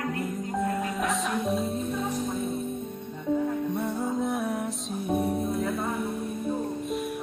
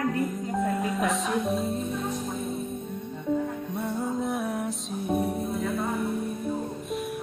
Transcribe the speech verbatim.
Mga